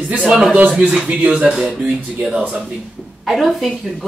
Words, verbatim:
Is this yeah, one of those music videos that they're doing together or something? I don't think you'd go